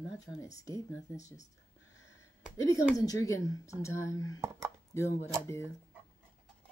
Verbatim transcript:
I'm not trying to escape nothing. It's just, it becomes intriguing sometimes doing what I do.